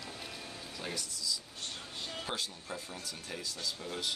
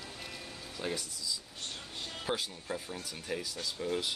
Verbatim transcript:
So I guess it's just personal preference and taste, I suppose.